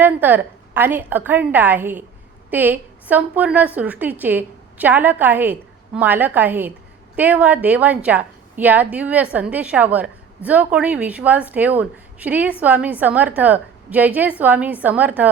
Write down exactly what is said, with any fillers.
निरंतर आणि अखंड आहे. ते संपूर्ण सृष्टीचे चालक आहेत, मालक आहेत. तेव्हा देवांच्या या दिव्य संदेशावर जो कोणी विश्वास ठेवून श्री स्वामी समर्थ, जय जय स्वामी समर्थ